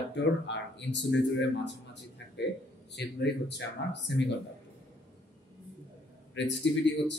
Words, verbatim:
Conductor আর ইনসুলেটরের মাঝামাঝি থাকবে সেগুলোই হচ্ছে আমার সেমিকন্ডাক্টর। রেজিস্টিভিটি হচ্ছে